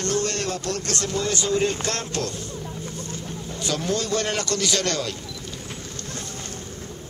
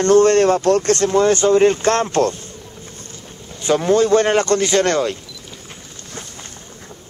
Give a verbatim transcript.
Nube de vapor que se mueve sobre el campo. Son muy buenas las condiciones hoy.